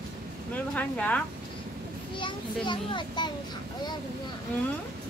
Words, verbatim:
ไม่พันยักษ์เสียงเสียงหัวใจเขาเรื่องนี้อืม